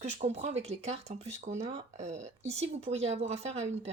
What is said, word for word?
que je comprends avec les cartes en plus qu'on a, euh, ici vous pourriez avoir affaire à une personne